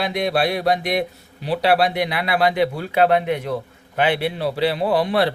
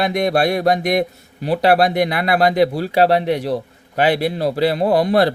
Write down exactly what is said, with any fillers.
બાંધે, ભાઈઓ બાંધે, મોટા બાંધે, નાના બાંધે, ભૂલકા બાંધે. જો ભાઈ બહેનનો પ્રેમ હો અમર.